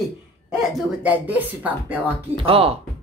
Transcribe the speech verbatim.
É desse papel aqui, ó. Ó.